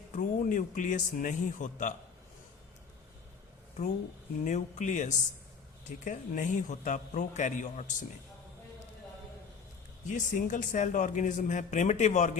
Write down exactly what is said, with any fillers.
True nucleus नहीं होता, true nucleus, ठीक है, नहीं होता प्रोकैरियोट्स में। ये सिंगल सेल्ड ऑर्गेनिज्म है, प्रिमिटिव ऑर्गेनिज्म